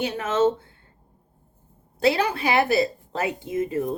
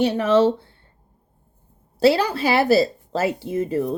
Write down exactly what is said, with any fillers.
you know, they don't have it like you do.